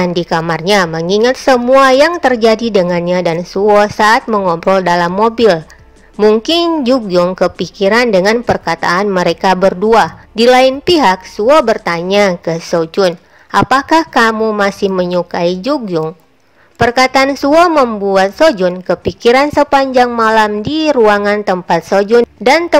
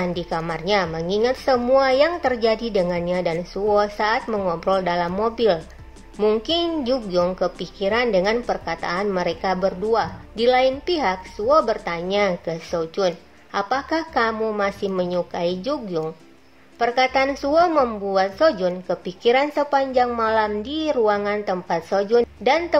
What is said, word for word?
di kamarnya mengingat semua yang terjadi dengannya dan Suwo saat mengobrol dalam mobil. Mungkin Ju Byung kepikiran dengan perkataan mereka berdua. Di lain pihak, Suwo bertanya ke So Chun, apakah kamu masih menyukai Ju Byung? Perkataan Suwo membuat So Jun kepikiran sepanjang malam di ruangan tempat So Jun dan